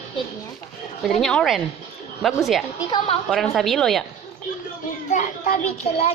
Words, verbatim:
Jadinya. Jadinya orange. Bagus ya? Tapi kau mau. Orange Stabilo ya? Tidak, tapi